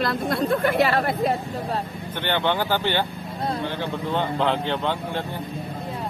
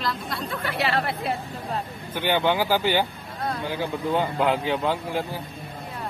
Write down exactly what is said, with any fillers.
Ngantuk-ngantuk kayak apa sih? Ceria banget tapi ya. Uh. Mereka berdua bahagia banget ngeliatnya. Iya.